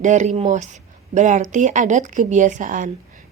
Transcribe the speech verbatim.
dari mos, berarti adat kebiasaan.